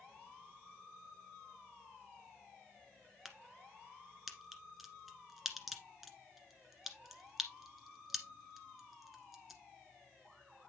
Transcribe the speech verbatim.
(no speech)